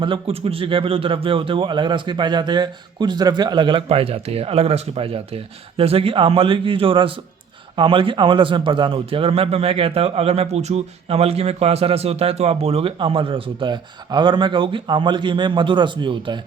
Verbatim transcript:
मतलब कुछ कुछ जगह पे जो द्रव्य होते हैं वो अलग रस के पाए जाते हैं, कुछ द्रव्य अलग अलग पाए जाते हैं, अलग रस के पाए जाते हैं। जैसे कि आमल की जो रस आमल की अम्ल रस में प्रदान होती है। अगर मैं मैं कहता हूँ अगर मैं पूछूँ आमल की में कौन सा रस होता है तो आप बोलोगे आमल रस होता है। अगर मैं कहूँ कि आमल की में मधुर रस भी होता है